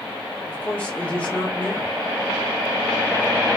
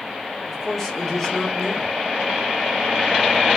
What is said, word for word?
Of course, it is not new.